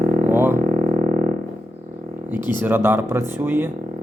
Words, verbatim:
О, якийсь радар працює.